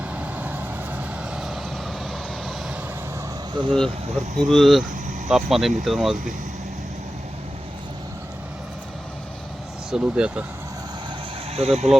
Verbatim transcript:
तर भरपूर तापमान आहे मित्रांनो आज बी. चलू दे आता. तर ब्लॉग